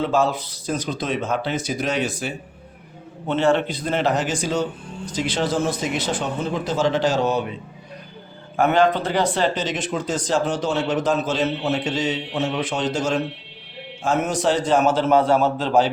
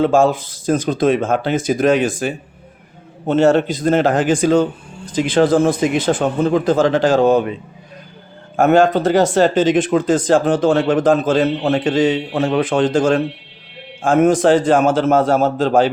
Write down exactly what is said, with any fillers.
Bulb change করতে হইবে, হাড়টা নাকি ছিদ্র হয়ে গেছে। উনি আরও কিছুদিন আগে ঢাকা গেছিলো চিকিৎসার জন্য, চিকিৎসা সম্পূর্ণ করতে পারে না টাকার অভাবে। আমি আপনাদের কাছে একটা রিকোয়েস্ট করতে এসেছি, আপনারা তো অনেকভাবে দান করেন, অনেকেরই অনেকভাবে সহযোগিতা করেন। আমিও চাই যে আমাদের মাঝে আমাদের ভাই